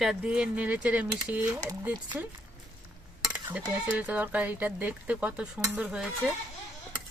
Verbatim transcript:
দুধটা দিয়ে নেড়ে চেড়ে মিশিয়ে দিচ্ছি। দেখুন এসে তরকারিটা দেখতে কত সুন্দর হয়েছে।